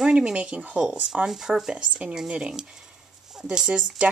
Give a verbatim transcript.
You're going to be making holes on purpose in your knitting. This is